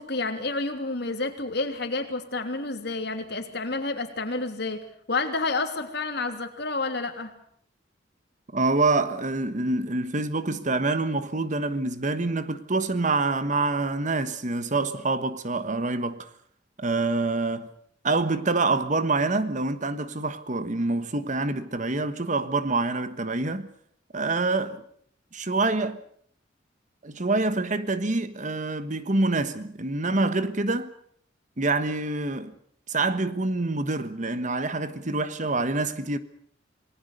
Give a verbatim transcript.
يعني ايه عيوبه ومميزاته وايه الحاجات واستعمله ازاي، يعني كاستعمال هيبقى استعماله ازاي، وهل ده هيأثر فعلا على الذاكرة ولا لأ؟ هو ال- ال- الفيسبوك استعماله المفروض، انا بالنسبه لي انك بتتواصل مع مع ناس، يعني سواء صحابك سواء قرايبك، آه، او بتتابع اخبار معينه. لو انت عندك صفح كو- موثوقه يعني بتتابعيها، بتشوف اخبار معينه بتتابعيها. آه، شويه شويه في الحته دي آه، بيكون مناسب، انما غير كده يعني ساعات بيكون مضر، لان عليه حاجات كتير وحشه وعليه ناس كتير